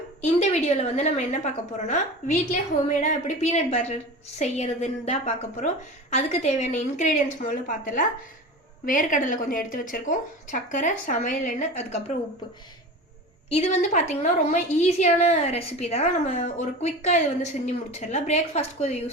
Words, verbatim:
இந்த வீடியோவில் வந்து நம்ம என்ன பார்க்க போகிறோம்னா வீட்டிலே ஹோம்மேடாக எப்படி பீனட் பட்டர் செய்யறதுன்னு தான் பார்க்க போகிறோம். அதுக்கு தேவையான இன்க்ரீடியன்ஸ் முதல்ல பார்த்தலாம். வேர்க்கடலை கொஞ்சம் எடுத்து வச்சுருக்கோம், சர்க்கரை, சமையல் எண்ணெய், அதுக்கப்புறம் உப்பு. இது வந்து பார்த்திங்கன்னா ரொம்ப ஈஸியான ரெசிபி தான். நம்ம ஒரு குயிக்காக இது வந்து செஞ்சு முடிச்சிடலாம். பிரேக்ஃபாஸ்ட்டுக்கும் இதை யூஸ்